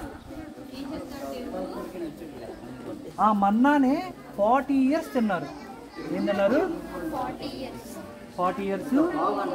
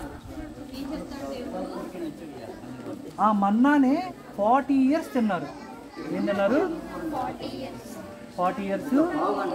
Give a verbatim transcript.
ఆ మన్నానే forty years తిన్నారు. ఏం తిన్నారు? Forty years